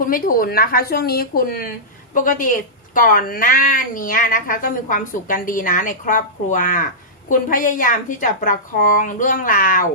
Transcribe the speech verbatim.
คุณมิถุนนะคะช่วงนี้คุณปกติก่อนหน้านี้นะคะก็มีความสุขกันดีนะในครอบครัวคุณพยายามที่จะประคองเรื่องราว